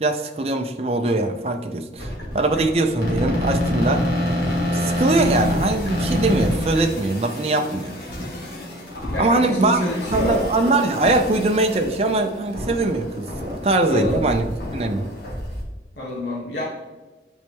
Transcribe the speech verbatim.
biraz sıkılıyormuş gibi oluyor yani, fark ediyorsun. Arabada gidiyorsun diyelim, açtığında sıkılıyor yani. Hani bir şey demiyor, söyletmiyor, lafını yapmıyor. Ama hani bazı insanlar anlar ya, ayak uydurmaya çalışıyor ama hani sevemiyor kız tarzıyla, hani önemli. Anladım abi. Ya